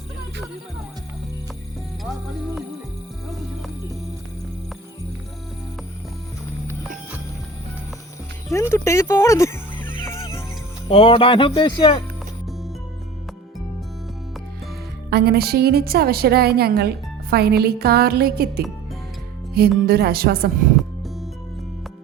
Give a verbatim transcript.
എന്തുട്ടേ പോണത്? ഓടാൻ ഉദ്ദേശിച്ച. അങ്ങനെ ക്ഷീണിച്ച അവശരായ ഞങ്ങൾ ഫൈനലി കാറിലേക്ക് എത്തി. എന്തൊരാശ്വാസം.